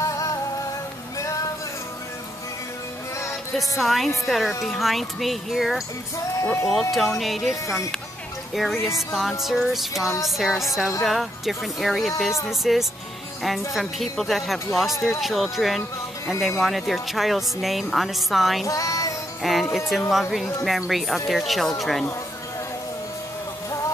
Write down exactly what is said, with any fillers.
The signs that are behind me here were all donated from area sponsors from Sarasota, different area businesses, and from people that have lost their children and they wanted their child's name on a sign, and it's in loving memory of their children.